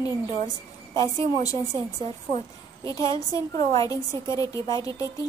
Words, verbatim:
indoors, passive motion sensor. Fourth, it helps in providing security by detecting